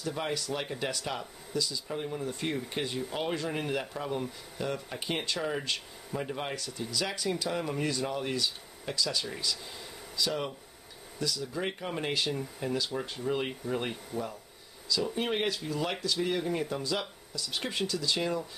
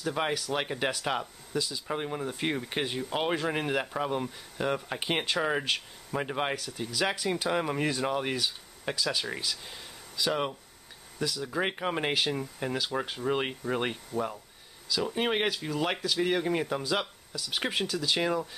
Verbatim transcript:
device like a desktop. This is probably one of the few, because you always run into that problem of I can't charge my device at the exact same time I'm using all these accessories. So this is a great combination, and this works really, really well. So anyway guys, if you like this video, give me a thumbs up, a subscription to the channel,